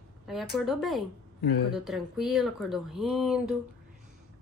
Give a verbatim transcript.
Aí acordou bem. É. Acordou tranquilo, acordou rindo.